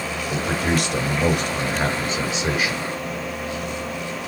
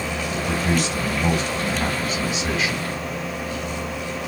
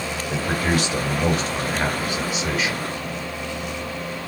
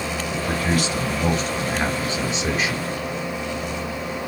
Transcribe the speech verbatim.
and produce the most unhappy sensation.